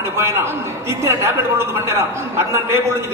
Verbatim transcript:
तिथे टॅबलेट बोलून म्हणते ना अण्णा टेबल